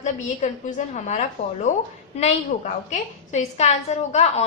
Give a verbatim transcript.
मतलब ये कंक्लूजन हमारा फॉलो नहीं होगा। ओके, सो इसका आंसर होगा